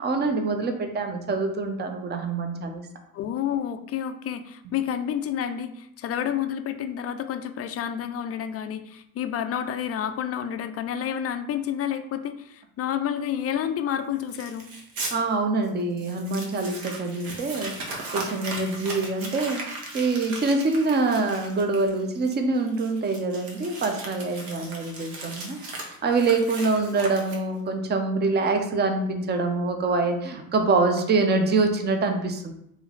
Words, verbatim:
అవునండి. మొదలుపెట్టాను. చదువుతూ ఉంటాను కూడా హనుమాన్ చాలీసా. ఓహ్! ఓకే. ఓకే. మీకనిపించిందా అండి? చదవడం మొదలుపెట్టిన తర్వాత కొంచెం ప్రశాంతంగా ఉండడం గానీ, ఈ బర్న్‌ఔట్ అది రాకుండా ఉండడం కానీ, అలా ఏమన్నా అనిపించిందా? లేకపోతే నార్మల్‌గా ఎలాంటి మార్పులు చూసారు? ఆ! అవునండి. హనుమాన్ చాలీసా చదివితే కొంచెం ఎనర్జీ అంటే ఈ చిన్న చిన్న గొడవలు చిన్న చిన్నవి ఉంటూ ఉంటాయి గదండీ! పర్సనల్ లైఫ్ గాని అది లేకుండా అవి లేకుండా ఉండడము, కొంచెం రిలాక్స్‌గా అనిపించడము, ఒక వై ఒక పాజిటివ్ ఎనర్జీ వచ్చినట్టు అనిపిస్తుంది.